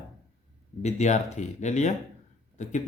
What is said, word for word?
विद्यार्थी ले लिया, तो कितना